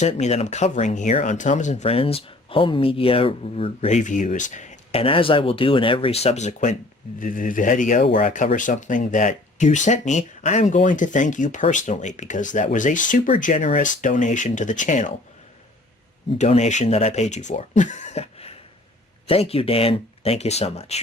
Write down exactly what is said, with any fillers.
sent me that I'm covering here on Thomas and Friends Home Media Reviews. And as I will do in every subsequent video where I cover something that you sent me, I am going to thank you personally, because that was a super generous donation to the channel. Donation that I paid you for. Thank you, Dan. Thank you so much.